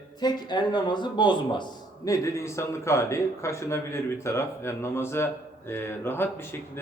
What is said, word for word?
tek el namazı bozmaz. Nedir? İnsanlık hali, kaşınabilir bir taraf. Yani namaza e, rahat bir şekilde